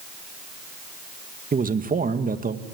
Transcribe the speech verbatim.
He was informed at the